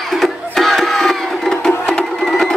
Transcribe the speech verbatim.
(no speech)